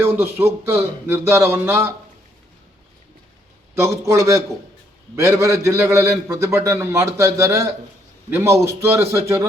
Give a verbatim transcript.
ಒಂದು ಸೂಕ್ತ ನಿರ್ಧಾರವನ್ನು ತೆಗೆದುಕೊಳ್ಳಬೇಕು. ಬೇರೆ ಬೇರೆ ಜಿಲ್ಲೆಗಳಲ್ಲಿ ಪ್ರತಿಭಟನೆ ಮಾಡ್ತಾ ಇದ್ದಾರೆ. ನಿಮ್ಮ ಉಸ್ತುವಾರಿ ಸಚಿವರು